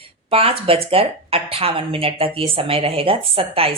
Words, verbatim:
पाँच बजकर अट्ठावन मिनट तक ये समय रहेगा, सत्ताईस